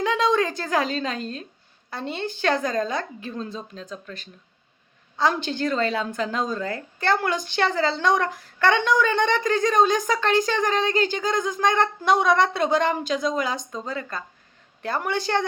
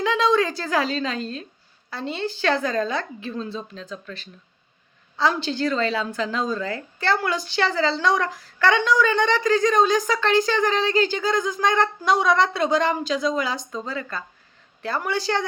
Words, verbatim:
नवऱ्याची झाली नाही आणि शेजाऱ्याला घेऊन झोपण्याचा प्रश्न. आमची जिरवायला आमचा नवरा आहे, त्यामुळं शेजाऱ्याला नवरा, कारण नवऱ्यानं रात्री जिरवले सकाळी शेजाऱ्याला घ्यायची गरजच नाही. रात नवरा रात्रभर आमच्या जवळ असतो बरं का, त्यामुळे शेजाऱ्या